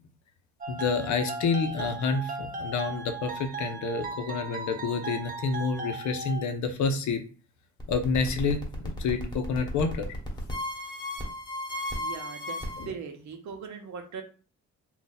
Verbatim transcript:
The I still uh, hunt f- down the perfect tender coconut vendor because there is nothing more refreshing than the first sip of naturally sweet coconut water. Yeah, definitely. Coconut water